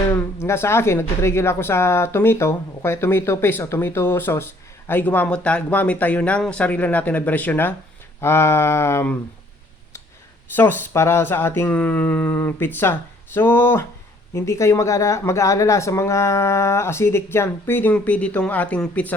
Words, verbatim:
Um, nga sa akin, nagtitrigger ako sa tomato, o kaya tomato paste o tomato sauce, ay gumamit, ta gumamit tayo ng sarili natin na version na um, sauce para sa ating pizza. So, hindi kayo mag-aalala sa mga acidic dyan. Pwedeng pwede itong ating pizza